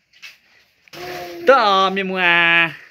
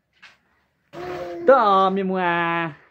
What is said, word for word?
Tớ ôm như mua à.